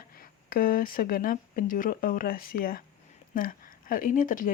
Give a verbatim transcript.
ke segenap penjuru Eurasia. Nah, hal ini terjadi